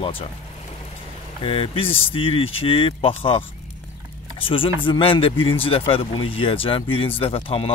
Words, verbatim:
olacaq. E, biz istəyirik ki, baxaq. Sözün düzü, mən də birinci dəfədir bunu yiyəcəm, birinci dəfə tamına